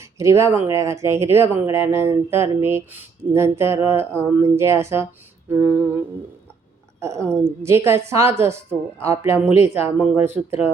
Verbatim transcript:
हिरव्या बांगड्या घातल्या. हिरव्या बांगड्यानंतर मी नंतर म्हणजे असं जे काय साज असतो आपल्या मुलीचा, मंगळसूत्र